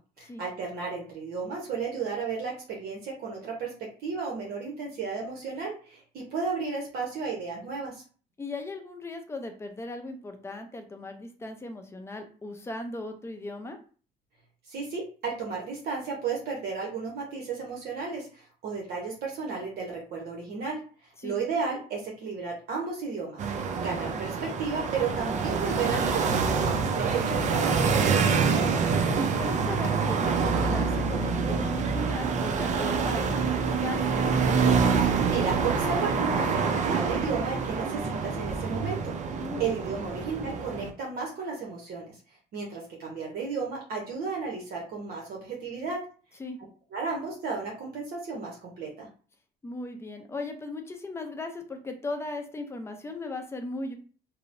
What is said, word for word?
Sí. Alternar entre idiomas suele ayudar a ver la experiencia con otra perspectiva o menor intensidad emocional y puede abrir espacio a ideas nuevas. ¿Y hay algún riesgo de perder algo importante al tomar distancia emocional usando otro idioma? Sí, sí, al tomar distancia puedes perder algunos matices emocionales o detalles personales del recuerdo original. Lo Sí. ideal es equilibrar ambos idiomas, ganar perspectiva, pero también volver a reconocer lo que esté hecho. ¿Y cómo saber si es mejor quedarse con el idioma original o reaprovechar otro en el viaje? Mira, observa cómo afecta cada idioma y qué necesitas en ese momento. El idioma original conecta más con las emociones, mientras que cambiar de idioma ayuda a analizar con más objetividad. Sí, Alternar ambos te da una compensación más completa. muy bien. Oye, pues muchísimas gracias porque toda esta información me va a ser muy